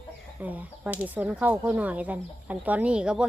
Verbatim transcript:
ว่าสิสนเข้าเขาหน่อยกันขั้นตอนนี้ก็บ่